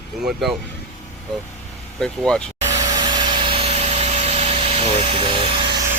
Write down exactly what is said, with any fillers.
and what don't. So, thanks for watching. All right,